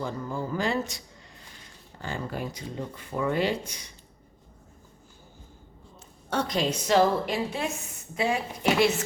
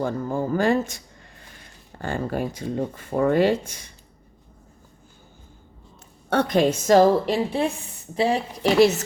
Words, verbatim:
one moment. I'm going to look for it. Okay, so in this deck, it is